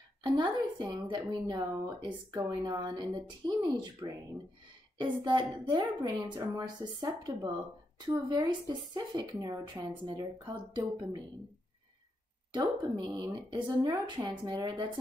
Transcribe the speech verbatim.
Another thing that we know is going on in the teenage brain is that their brains are more susceptible to a very specific neurotransmitter called dopamine. Dopamine is a neurotransmitter that's